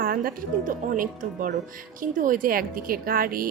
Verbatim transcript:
বারান্দাটা কিন্তু অনেক তো বড়, কিন্তু ওই যে একদিকে গাড়ি